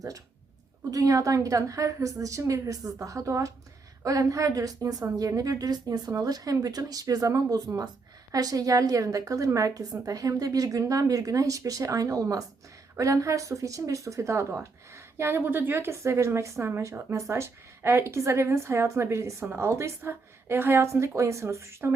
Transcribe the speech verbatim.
Bu dünyadan giden her hırsız için bir hırsız daha doğar. Ölen her dürüst insanın yerine bir dürüst insan alır. Hem bütün hiçbir zaman bozulmaz. Her şey yerli yerinde kalır, merkezinde. Hem de bir günden bir güne hiçbir şey aynı olmaz. Ölen her sufi için bir sufi daha doğar. Yani burada diyor ki size verilmek istenen mesaj. Eğer ikizler eviniz hayatına bir insanı aldıysa e, hayatındaki o insanı suçlamayın.